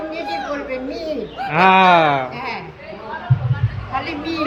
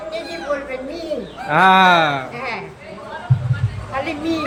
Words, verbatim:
হ্যাঁ খালি